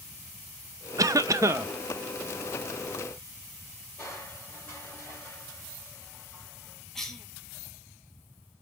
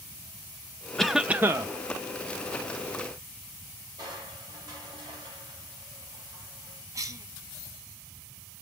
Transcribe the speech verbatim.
(no speech)